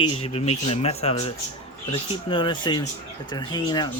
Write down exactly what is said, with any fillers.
You've been making a mess out of it, but I keep noticing that they're hanging out in